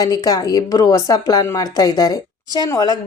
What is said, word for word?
ಅನಿಕಾ ಇಬ್ಬರು ಹೊಸ ಪ್ಲಾನ್ ಮಾಡ್ತಾ ಇದ್ದಾರೆ. ಕಿಶನ್ ಒಳಗೆ